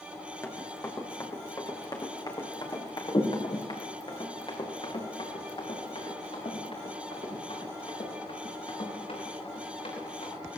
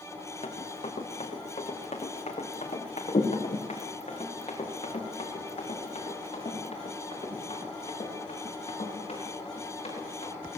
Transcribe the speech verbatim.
(no speech)